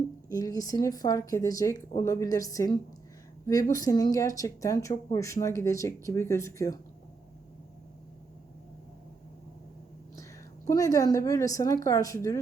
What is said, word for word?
ilgisini fark edecek olabilirsin ve bu senin gerçekten çok hoşuna gidecek gibi gözüküyor. Bu nedenle böyle sana karşı dürüst